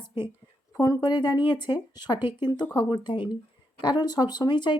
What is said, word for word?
আসবে। ফোন করে জানিয়েছে, সঠিক কিন্তু খবর দেয়নি, কারণ সবসময় চাই